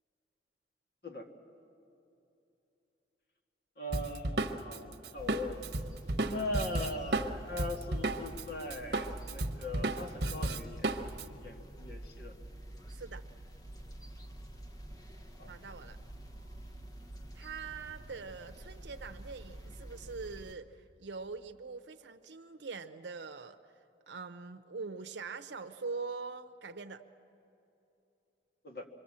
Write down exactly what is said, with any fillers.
是的。呃，好，那他是不是在那个《花神少女》演演演戏的？是的。好，到我了。他的春节档电影是不是由一部非常经典的嗯武侠小说改编的？是的。